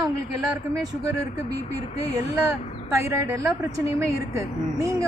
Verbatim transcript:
உங்களுக்கு எல்லாருக்குமே சுகர் இருக்கு, பிபி இருக்கு, எல்லா தைராய்டு எல்லா பிரச்சனையுமே இருக்கு. நீங்க